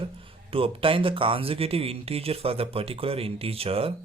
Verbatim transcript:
to obtain the consecutive integer for the particular integer,